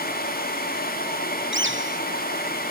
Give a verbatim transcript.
(no speech)